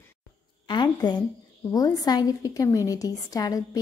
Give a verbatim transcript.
And then World Scientific Community started